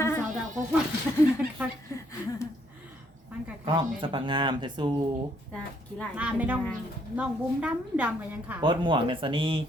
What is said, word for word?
สาวดาวก็ฟังฟังกัดกล้องสปางามแต่สู้จะกี่ไร่ไม่ต้องน้องบุ้มดำดำกันยังขาดโคตรหมวกเนสนี่